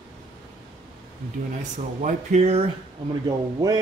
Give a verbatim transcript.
Do a nice little wipe here. I'm gonna go way